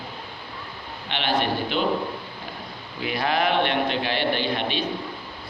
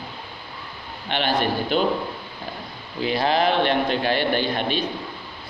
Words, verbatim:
Alhasil itu hal yang terkait dari hadis